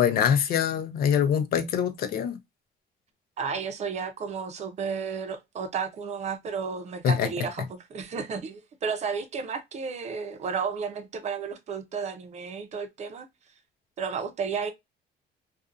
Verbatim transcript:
¿O en Asia hay algún país que te gustaría? Ay, eso ya como súper otaku nomás, pero me encantaría ir a Japón. Pero sabéis que más que, bueno, obviamente para ver los productos de anime y todo el tema, pero me gustaría ir